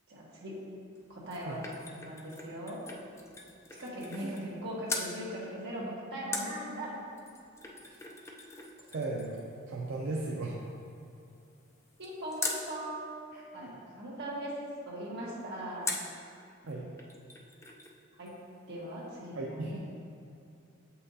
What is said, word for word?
じゃあ次、答えはなんですよ。いちかけるにごかけるきゅうかけるゼロの答えはなんだ？えー、簡単ですよ。ピンポンピンポン。はい、簡単ですと言いました。はい。はい、では次の問題。はい